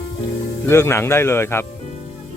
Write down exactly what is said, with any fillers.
เลือกหนังได้เลยครับ